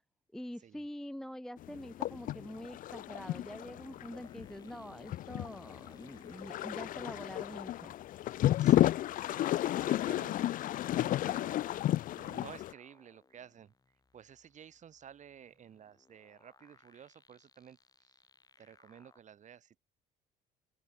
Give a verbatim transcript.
Y Sí, sí, no, ya se me hizo como que muy exagerado. Ya llega un punto en que dices, no, esto mm, ya se la volaron mucho. no es creíble lo que hacen. Pues ese Jason sale en las de Rápido y Furioso, por eso también te recomiendo que las veas. Si